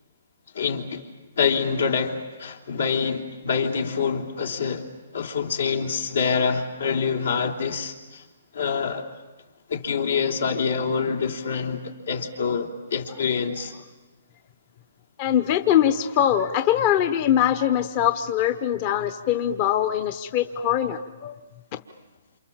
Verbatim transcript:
in, uh, introduced by by the food uh, s- uh, food science there uh, you have this uh, curious or a whole different explore experience. And Vietnam is full. I can already imagine myself slurping down a steaming bowl in a street corner.